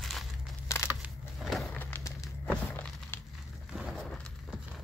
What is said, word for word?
(no speech)